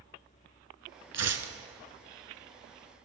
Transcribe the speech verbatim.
(no speech)